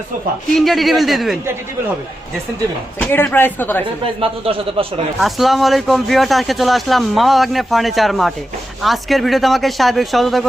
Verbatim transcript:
Sofa তিনটা table দিয়ে দিবেন, তিনটা টেবিল হবে ড্রেসিং টেবিল। এটার প্রাইস কত রাখছেন? প্রাইস মাত্র দশ হাজার পাঁচশো টাকা। আসসালামু আলাইকুম ভিউয়ার্স, আজকে চলে আসলাম মামা ভাগ্নে ফার্নিচার মার্টে। আজকের ভিডিওতে আমাকে সার্বিক সহযোগিতা